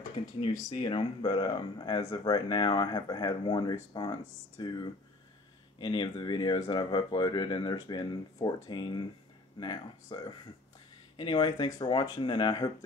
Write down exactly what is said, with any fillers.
continue seeing them, but um, as of right now I haven't had one response to any of the videos that I've uploaded, and there's been fourteen now. So anyway, thanks for watching, and I hope that